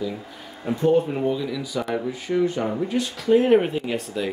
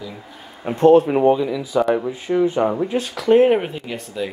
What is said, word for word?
And Paul's been walking inside with shoes on. We just cleared everything yesterday.